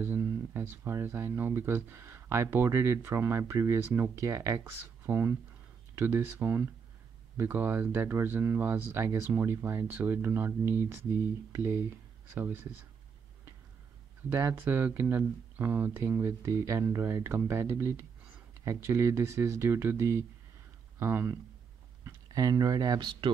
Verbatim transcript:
version as far as I know, because I ported it from my previous Nokia X phone to this phone, because that version was, I guess, modified, so it do not needs the Play services. So that's a kind of uh, thing with the Android compatibility. Actually, this is due to the um, Android App Store